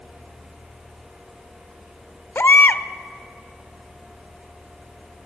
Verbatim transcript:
(no speech)